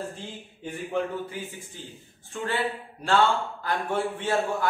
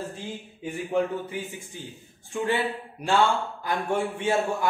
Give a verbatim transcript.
D is equal to three sixty. Student, now I am going, we are go,